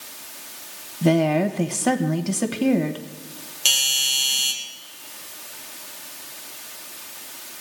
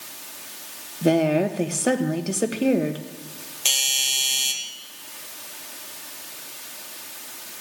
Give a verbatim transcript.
There they suddenly disappeared.